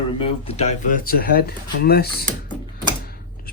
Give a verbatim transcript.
Remove the diverter head on this. Just